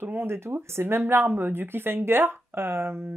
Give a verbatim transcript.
tout le monde et tout. C'est même l'arme du cliffhanger. Euh,